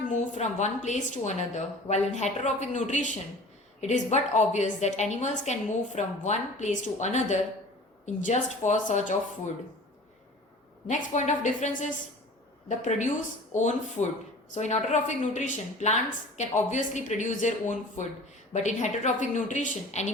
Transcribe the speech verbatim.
move from one place to another, while in heterotrophic nutrition, it is but obvious that animals can move from one place to another in just for search of food. Next point of difference is the produce own food. So in autotrophic nutrition, plants can obviously produce their own food, but in heterotrophic nutrition, animals